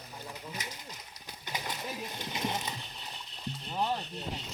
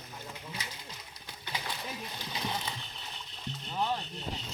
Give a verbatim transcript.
Rồi.